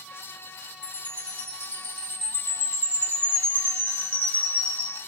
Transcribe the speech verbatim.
(no speech)